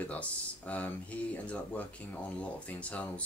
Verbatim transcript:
with us. Um, he ended up working on a lot of the internal